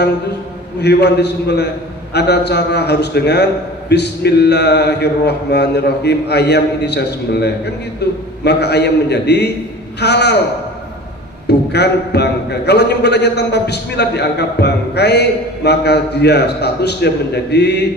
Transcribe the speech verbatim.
hewan disembelih. Ada cara harus dengan Bismillahirrahmanirrahim, ayam ini saya sembelih, kan gitu. Maka ayam menjadi halal, bukan bangkai. Kalau nyembelihnya tanpa bismillah dianggap bangkai, maka dia statusnya menjadi